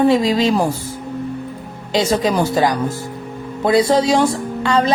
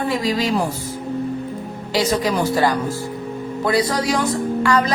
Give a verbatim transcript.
ni vivimos eso que mostramos. Por eso Dios habla